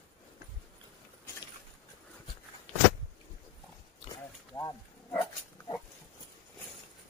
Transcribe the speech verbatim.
Yan.